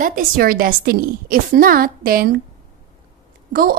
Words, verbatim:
that is your destiny. If not, then go